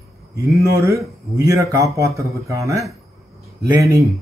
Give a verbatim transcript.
இன்னொரு உயிரை காப்பாற்றுறதுக்கான லேர்னிங்